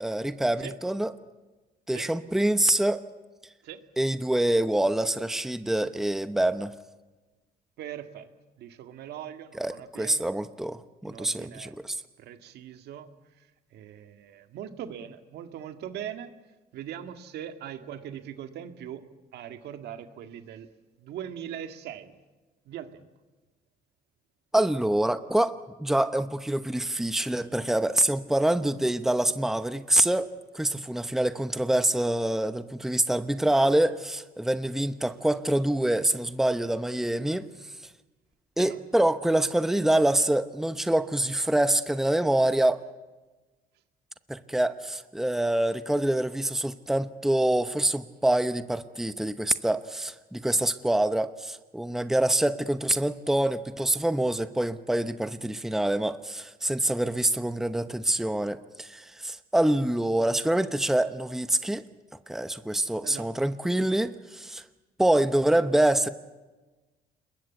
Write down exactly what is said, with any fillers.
eh, Rip Hamilton, Deshaun Prince Sì, e i due Wallace, Rashid e Ben. perfetto, liscio come l'olio, non è Ok, questo era piego, molto, in molto semplice ordine questo. preciso. Eh, molto bene, molto molto bene. Vediamo se hai qualche difficoltà in più a ricordare quelli del duemilasei. Via il tempo. Allora, qua già è un pochino più difficile perché, vabbè, stiamo parlando dei Dallas Mavericks. Questa fu una finale controversa dal punto di vista arbitrale, venne vinta quattro a due, se non sbaglio, da Miami. E però quella squadra di Dallas non ce l'ho così fresca nella memoria perché eh, ricordo di aver visto soltanto forse un paio di partite di questa, di questa squadra. Una gara sette contro San Antonio, piuttosto famosa, e poi un paio di partite di finale, ma senza aver visto con grande attenzione. Allora, sicuramente c'è Nowitzki, ok, su questo siamo Esatto. tranquilli. Poi dovrebbe essere